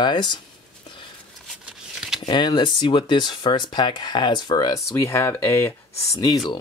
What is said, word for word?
guys. And let's see what this first pack has for us. We have a Sneasel.